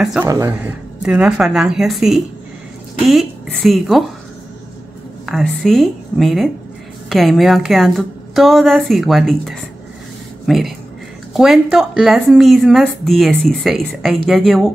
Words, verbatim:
esto, falange. De una falange así, y sigo así, miren, que ahí me van quedando todas igualitas. Miren, cuento las mismas dieciséis, ahí ya llevo